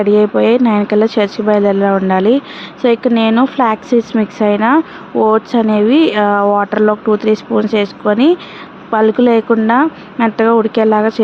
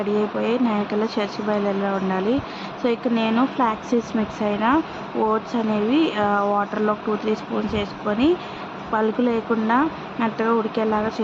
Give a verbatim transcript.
Ready అయిపోయి nine కల్లా church బయలుదేరా ఉండాలి. సో ఇక్కడ నేను ఫ్లాక్స్ సీడ్స్ మిక్స్ అయిన ఓట్స్ అనేవి వాటర్లో టూ త్రీ స్పూన్స్ వేసుకొని పలుకు లేకుండా మెత్తగా ఉడికేలాగా